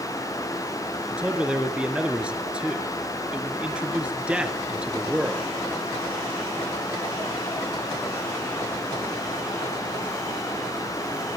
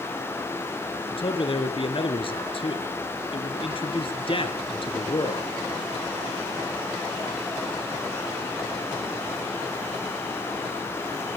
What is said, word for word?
I told her there would be another result, too. It would introduce death into the world.